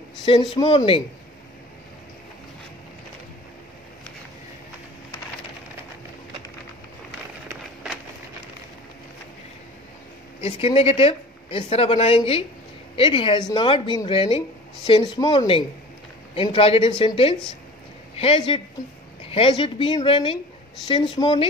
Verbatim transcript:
since morning. इसकी negative इस तरह बनाएंगी, it has not been raining since morning. Interrogative sentence, has it has it been raining since morning?